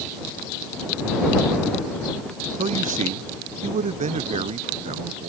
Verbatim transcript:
So you see, he would have been a very powerful